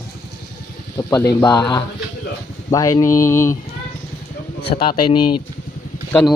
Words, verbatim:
Ito pala yung baha. Bahay ni sa tatay ni Kanu.